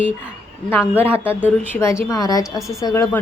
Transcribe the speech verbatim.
नांगर हातात धरून शिवाजी महाराज असं सगळं बन